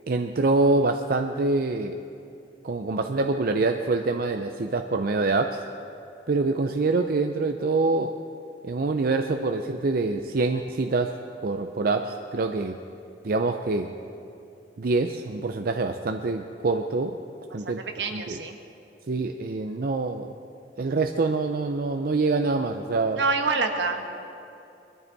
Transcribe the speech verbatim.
Entró bastante, con, con bastante popularidad fue el tema de las citas por medio de apps, pero que considero que dentro de todo, en un universo, por decirte, de cien citas por, por apps, creo que, digamos que diez, un porcentaje bastante corto, bastante, Bastante pequeño, bastante, sí. sí, eh, no, el resto no, no, no, no llega a nada más, o sea, No, igual acá.